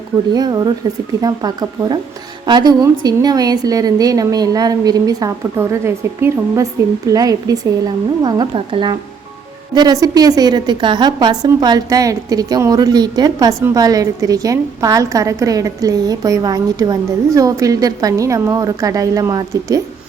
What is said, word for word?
கூடிய ஒரு ரெசிபி தான் பார்க்க போகிறோம். அதுவும் சின்ன வயசுலேருந்தே நம்ம எல்லாரும் விரும்பி சாப்பிட்ட ஒரு ரெசிபி. ரொம்ப சிம்பிளாக எப்படி செய்யலாம்னு வாங்க பார்க்கலாம். இந்த ரெசிபியை செய்கிறதுக்காக பசும்பால் தான் எடுத்திருக்கேன். ஒரு லிட்டர் பசும்பால் எடுத்திருக்கேன். பால் கறக்கிற இடத்துலையே போய் வாங்கிட்டு வந்தது. ஸோ ஃபில்டர் பண்ணி நம்ம ஒரு கடாயில் மாற்றிட்டு